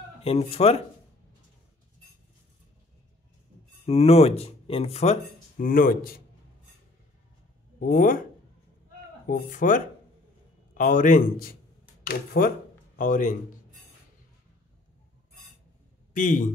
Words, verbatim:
N for nose. N for nose. O. O for orange. O for orange. P.